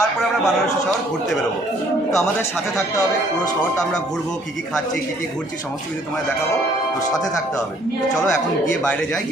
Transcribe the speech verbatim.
তারপরে আমরা বারাণসী শহর ঘুরতে বেরোবো। তো আমাদের সাথে থাকতে হবে, পুরো শহরটা আমরা ঘুরবো, কী কী খাচ্ছি, কী কী ঘুরছি, সমস্ত কিছু তোমায় দেখাবো। তো সাথে থাকতে হবে। চলো এখন গিয়ে বাইরে যাই।